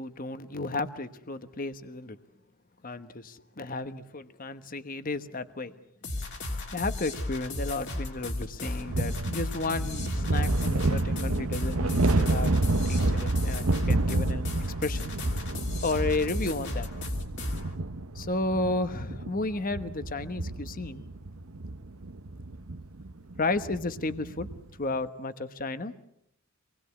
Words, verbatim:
don't you have to explore the place, isn't it? Can't just having a food. Can't say it is that way. You have to experience a lot instead of just saying that just one snack from a certain country doesn't mean you have tasted it and you can give it an expression or a review on that. So, moving ahead with the Chinese cuisine, rice is the staple food throughout much of China.